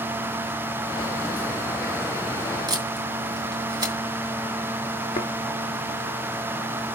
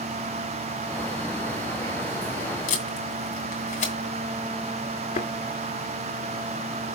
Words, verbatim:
(no speech)